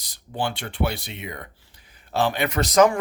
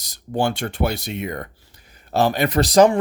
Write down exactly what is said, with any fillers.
once or twice a year. Um, and for some